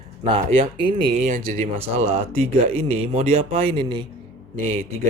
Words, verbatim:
Nah, yang ini yang jadi masalah, tiga ini mau diapain ini? Nih, tiga